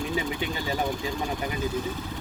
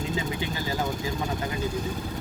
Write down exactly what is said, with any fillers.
ನಿನ್ನೆ ಮೀಟಿಂಗಲ್ಲಿ ಎಲ್ಲ ಒಂದು ತೀರ್ಮಾನ ತಗೊಂಡಿದ್ದೀವಿ.